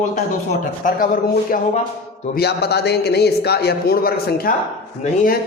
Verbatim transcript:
बोलता है दो सौ अठहत्तर का वर्गमूल क्या होगा, तो भी आप बता देंगे कि नहीं इसका यह पूर्ण वर्ग संख्या नहीं है।